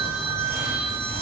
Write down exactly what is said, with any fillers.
(no speech)